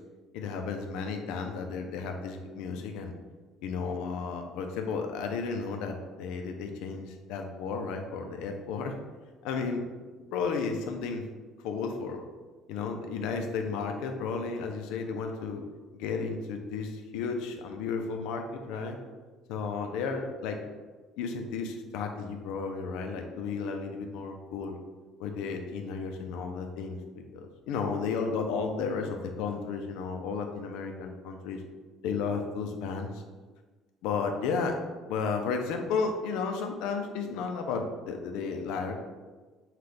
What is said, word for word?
it happens many times that they, they have this music and you know uh, for example I didn't know that they they they changed that word right for the F word. I mean probably it's something cool for you know the United States market probably as you say they want to get into this huge and beautiful market right. So they're like using this strategy probably right like doing a little bit more cool with the teenagers and all the things because you know they all got all the rest of the countries you know all Latin American countries they love those bands. But yeah, well, for example, you know, sometimes it's not about the, the, the lyric.